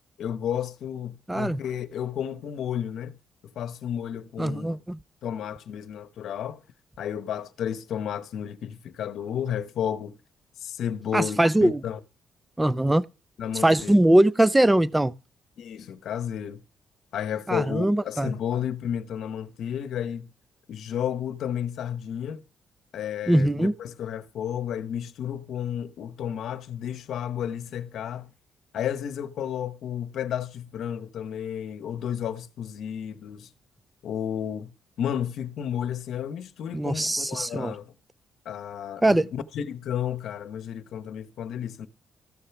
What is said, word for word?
Eu gosto Cara, porque eu como com molho, né? Eu faço um molho com aham, tomate mesmo natural. Aí eu bato três tomates no liquidificador, refogo ah, cebola você e faz o. pimentão Aham. na Você faz o manteiga. molho caseirão, então. Isso, caseiro. Aí refogo Caramba, a cara. cebola e o pimentão na manteiga, aí jogo também sardinha. É, Uhum. depois que eu refogo, aí misturo com o tomate, deixo a água ali secar. Aí às vezes eu coloco um pedaço de frango também, ou dois ovos cozidos, ou, mano, fica um molho assim, aí eu misturo e como com Nossa senhora. a, a Cara, manjericão, cara. Manjericão também fica uma delícia.